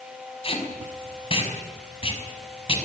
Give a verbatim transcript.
(no speech)